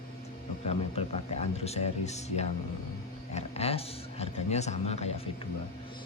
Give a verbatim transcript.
Program yang berpakai Android series yang R S harganya sama kayak V dua.